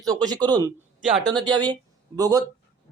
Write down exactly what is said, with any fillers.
चौकशी करून ती हटवण्यात यावी. बोगस